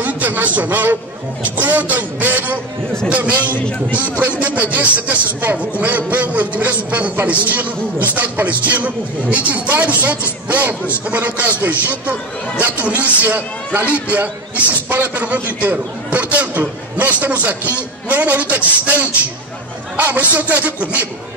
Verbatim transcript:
internacional contra o império, também e para a independência desses povos, como é o povo, o mesmo povo palestino, do Estado palestino, e de vários outros povos, como é o caso do Egito, da Tunísia, da Líbia, e se espalha pelo mundo inteiro. Portanto, nós estamos aqui, não é uma luta distante. Ah, mas isso não tem a ver comigo.